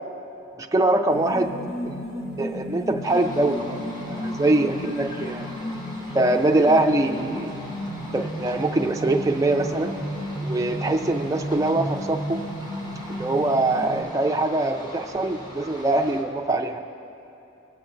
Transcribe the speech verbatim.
مشكله رقم واحد ان انت بتحارب دوله، زي اكنك النادي الاهلي ممكن يبقى سبعين في المية مثلا، وتحس ان الناس كلها واقفه في صفه، اللي هو انت اي حاجه بتحصل لازم الاهلي يبقى موافق عليها.